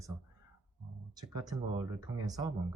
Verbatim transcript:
그래서 어, 책 같은 거를 통해서 뭔가